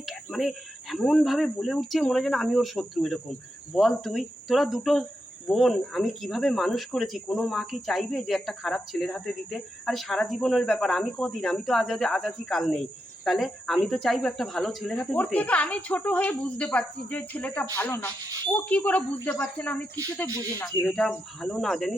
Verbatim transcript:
মানে এমনভাবে বলে উঠছে মনে হয় যেন আমি ওর শত্রু। এরকম বল তুই, তোরা দুটো বোন আমি কিভাবে মানুষ করেছি, কোনো মা কি চাইবে যে একটা খারাপ ছেলের হাতে দিতে? আরে সারা জীবনের ব্যাপার, আমি কদিন, আমি তো আজ আজ আছি কাল নেই, তাহলে আমি তো চাইবো একটা ভালো ছেলের হাতে দিতে। আমি ছোট হয়ে বুঝতে পারছি যে ছেলেটা ভালো না, ও কি করে বুঝতে পারছে না আমি কিছুতে বুঝি না। ছেলেটা ভালো না জানি